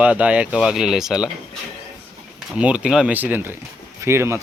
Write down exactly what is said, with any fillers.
ದಾಯಕವಾಗಲಿಲ್ಲ ಈ ಸಲ ಮೂರು ತಿಂಗಳ ಮೇಯಿಸಿದ್ದೀನಿ ರೀ ಫೀಡ್ ಮತ್ತು